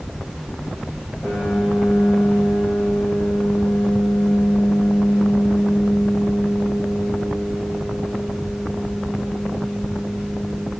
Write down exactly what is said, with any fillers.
(no speech)